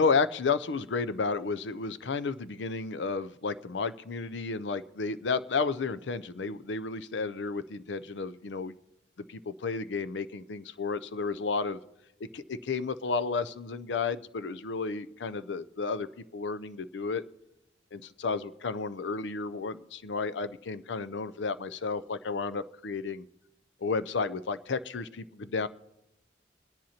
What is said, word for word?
Oh, actually, that's what was great about it was it was kind of the beginning of, like, the mod community and, like, they that that was their intention. They they released the editor with the intention of, you know, the people play the game making things for it, so there was a lot of it ca it came with a lot of lessons and guides, but it was really kind of the the other people learning to do it, and since I was kind of one of the earlier ones, you know, I I became kinda known for that myself, like, I wound up creating a website with, like, textures people could down